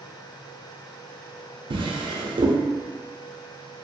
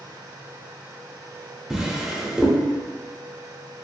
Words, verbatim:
(no speech)